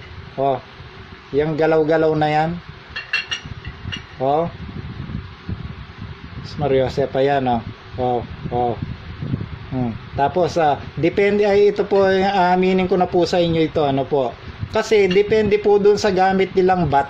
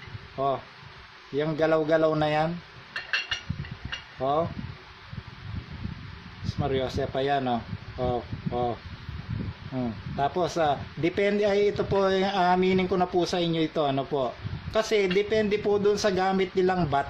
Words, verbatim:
Oh, yung galaw-galaw na yan. Oh, Mariose pa yan, oh. Oh, oh. Hmm. Tapos, uh, depende, ay ito po, uh, meaning ko na po sa inyo ito, ano po. Kasi, depende po dun sa gamit nilang bat,